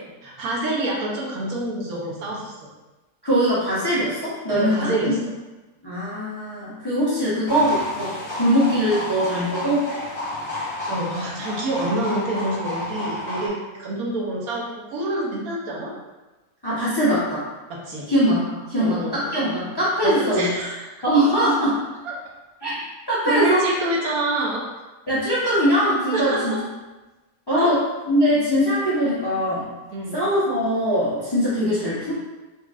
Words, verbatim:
바셀이 약간 좀 감정적으로 싸웠었어. 거기가 바셀이었어? 응, 넓은 데? 바셀이었어. 아, 그 혹시 그거 뭐 골목길 뭐 다닌 거고? 어, 아, 잘 기억 안 나는데 그래서 여기 되게 감정적으로 싸웠고 꾸르는 괜찮지 않아? 아, 바셀 맞다. 맞지? 기억난다. 기억난다. 어. 딱 기억나. 카페에서 어. 카페에서 찔끔했잖아. 야, 찔끔이야? 진짜 진짜. 아, 근데 지금 생각해보니까 응. 싸워서 진짜 되게 잘 푼?